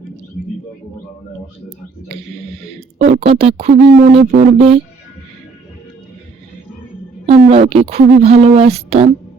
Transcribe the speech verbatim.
ওর কথা খুবই মনে পড়বে। আমরা ওকে খুবই ভালোবাসতাম।